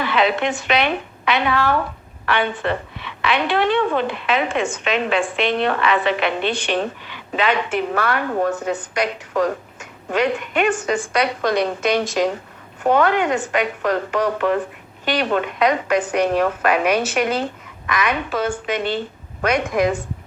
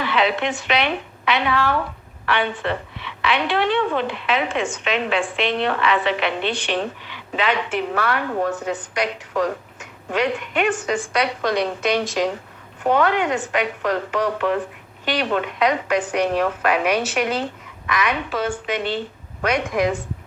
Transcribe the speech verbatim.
help his friend, and how? Answer. Antonio would help his friend Bassanio as a condition that demand was respectful, with his respectful intention for a respectful purpose. He would help Bassanio financially and personally with his